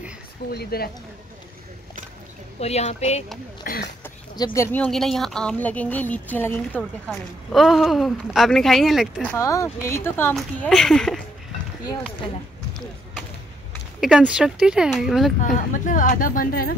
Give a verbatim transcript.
School इधर है। और यहाँ पे जब गर्मी होंगी ना, यहाँ आम लगेंगे, लीचियाँ लगेंगी, तोड़ के खा लेंगे। ओह, आपने खाई है लगता है? हाँ, यही तो काम किया है। ये हॉस्टल है, ये कंस्ट्रक्टेड है मतलब? हाँ, मतलब आधा बंद है ना।